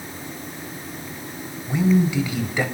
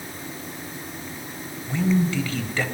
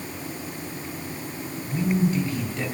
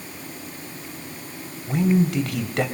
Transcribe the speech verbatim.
When did he die?